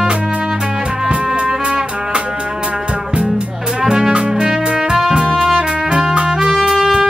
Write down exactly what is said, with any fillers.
(no speech)